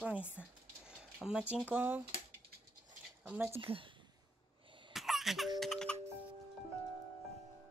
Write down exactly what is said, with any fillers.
꽁 있어. 엄마 찐꽁. 엄마 찐꽁.